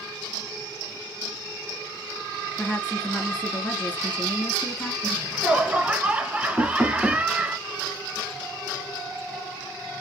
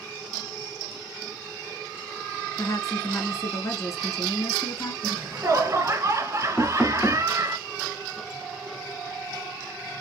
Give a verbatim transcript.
Perhaps you can let me see the ledges. Continue, Mister Detective.